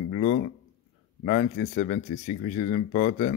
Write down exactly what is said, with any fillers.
Blue, nineteen seventy-six, which is important.